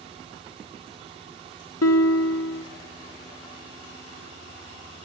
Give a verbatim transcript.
(no speech)